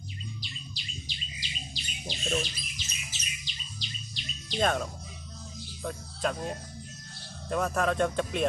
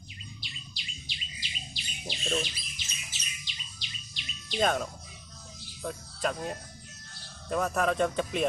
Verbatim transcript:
เนี่ยกระโดดไม่ยากหรอกเราจับเงี้ยแต่ว่าถ้าเราจะจะเปลี่ยน